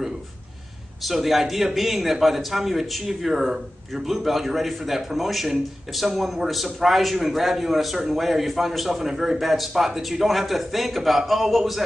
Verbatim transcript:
improve. So the idea being that by the time you achieve your, your blue belt, you're ready for that promotion, if someone were to surprise you and grab you in a certain way, or you find yourself in a very bad spot, that you don't have to think about, oh, what was that